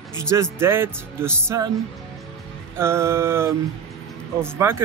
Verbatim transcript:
just dead, the son um, of Bacchus